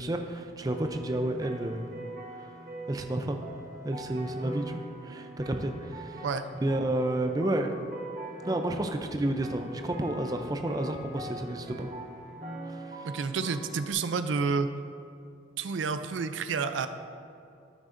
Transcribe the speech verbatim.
Sœur, tu la vois, tu te dis, ah ouais, elle, euh, elle c'est ma femme, elle c'est ma vie, tu vois. T'as capté? Ouais. Mais, euh, mais ouais. Non, moi je pense que tout est lié au destin. Je crois pas au hasard. Franchement, le hasard pour moi, ça n'existe pas. Ok, donc toi, t'es plus en mode. Euh, tout est un peu écrit à. à...